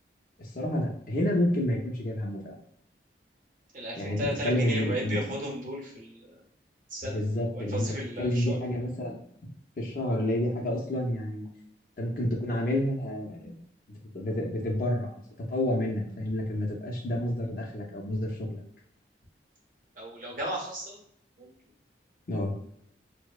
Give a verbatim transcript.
الصراحة لا، هنا ممكن ما يكونش جايب همه فعلا. ال يعني انت تلات آلاف بتتكلم جنيه اللي بقيت ان بياخدهم دول في السنة، بالظبط اللي انت وقصدي في ال- في بتتكلم دي الشهر. حاجة مثلا في الشهر، اللي هي دي حاجة اصلا يعني انت ممكن تكون عاملها بت- بت- بتتبرع، بتتطوع منك، فاهم؟ لكن ما تبقاش ده مصدر دخلك او مصدر شغلك. أو لو جامعة خاصة ممكن. اه